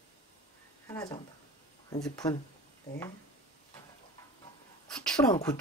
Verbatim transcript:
하나 정도. 한 스푼. 네. 후추랑 고추